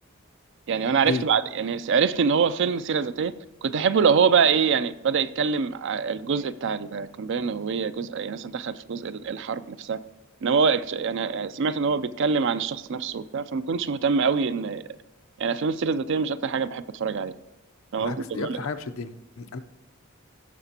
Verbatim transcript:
يعني انا عرفت بعد، يعني عرفت ان هو فيلم سيره ذاتيه. كنت احبه لو هو بقى ايه، يعني بدا يتكلم ع- الجزء بتاع القنبله النوويه، جزء يعني مثلا دخل في جزء ال- الحرب نفسها. انما هو اكت- يعني سمعت ان هو بيتكلم عن الشخص نفسه وبتاع، فما كنتش مهتم قوي ان يعني افلام السيره الذاتيه مش اكتر حاجه بحب اتفرج عليها. فاهم قصدي؟ بالعكس، دي بقول اكتر حاجه لك. بتشدني.